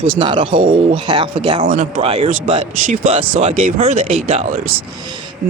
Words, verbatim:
was not a whole half a gallon of Breyers, but she fussed, so I gave her the eight dollars.